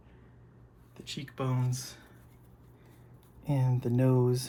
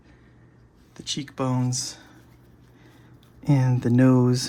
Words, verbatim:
the cheekbones and the nose.